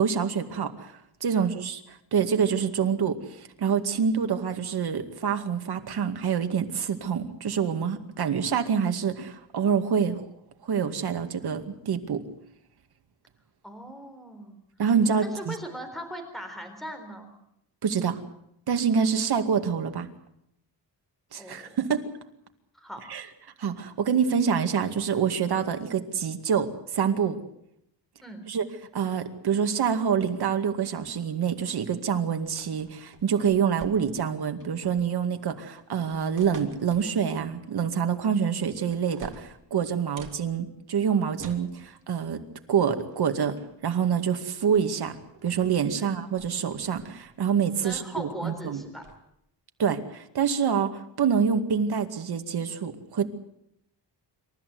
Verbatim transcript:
有小水泡，这种就是对，这个就是中度。然后轻度的话就是发红发烫，还有一点刺痛，就是我们感觉夏天还是偶尔会会有晒到这个地步。哦，然后你知道但是为什么他会打寒战呢？不知道，但是应该是晒过头了吧？哦，好，好，我跟你分享一下，就是我学到的一个急救三步，就嗯，是呃，比如说晒后零到六个小时以内，就是一个降温期，你就可以用来物理降温。比如说你用那个呃冷冷水啊、冷藏的矿泉水这一类的，裹着毛巾，就用毛巾呃裹裹着，然后呢就敷一下，比如说脸上啊或者手上，然后每次跟十五后脖子分钟。是吧？对，但是哦，不能用冰袋直接接触，会